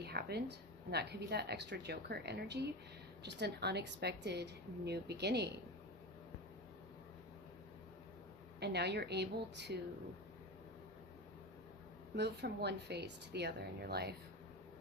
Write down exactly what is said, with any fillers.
happened, and that could be that extra Joker energy, just an unexpected new beginning. And now you're able to move from one phase to the other in your life